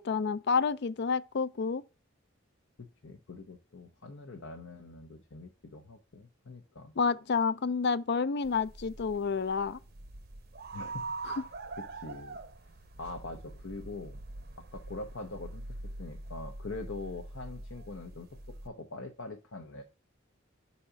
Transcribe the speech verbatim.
일단은 빠르기도 할 거고. 그치. 그리고 또 하늘을 날면은 또 재밌기도 하고 하니까. 맞아. 근데 멀미 날지도 몰라. 그치. 아, 맞아. 그리고 아까 고라파덕을 선택했으니까 그래도 한 친구는 좀 똑똑하고 빠릿빠릿한 애